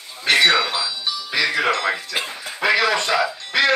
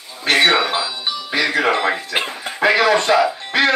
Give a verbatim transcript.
Birgül Hanım'a. Birgül Hanım'a gitti. Peki dostlar. Bir